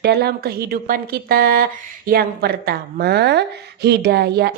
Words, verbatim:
dalam kehidupan kita. Yang pertama, hidayah